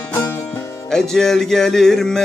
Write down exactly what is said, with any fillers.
Ecel gelir